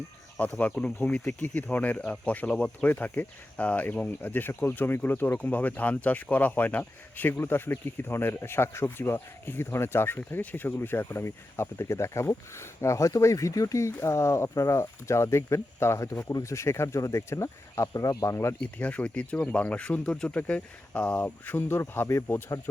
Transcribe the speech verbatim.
অথবা কোনো ভূমিতে কী কী ধরনের ফসলাবাদ হয়ে থাকে এবং যে সকল জমিগুলোতে ওরকমভাবে ধান চাষ করা হয় না সেগুলোতে আসলে কী কী ধরনের শাকসবজি বা কী কী ধরনের চাষ হয়ে থাকে সেই সকল বিষয়ে এখন আমি আপনাদেরকে দেখাবো। হয়তোবা এই ভিডিওটি আপনারা যারা দেখবেন তারা হয়তোবা কোনো কিছু শেখার জন্য দেখছেন না, আপনারা বাংলার ইতিহাস, ঐতিহ্য এবং বাংলার সৌন্দর্যটাকে সুন্দরভাবে বোঝার জন্য